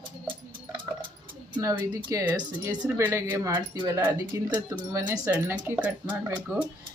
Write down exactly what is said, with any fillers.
ನಾವು ಇದಕ್ಕೆ ಹೆಸರು ಬೇಳೆಗೆ ಮಾಡ್ತೀವಲ್ಲ ಅದಕ್ಕಿಂತ ತುಂಬಾ ಸಣ್ಣಕ್ಕೆ ಕಟ್ ಮಾಡಬೇಕು.